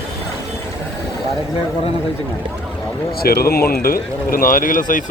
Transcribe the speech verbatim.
ചെറുതും ഉണ്ട്, ഒരു നാല് കിലോ സൈസ്